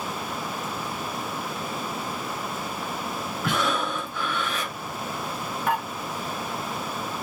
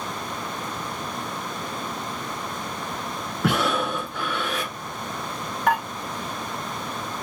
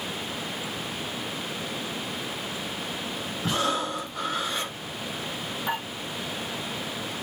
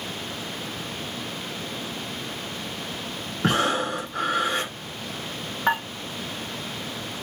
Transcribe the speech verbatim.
(no speech)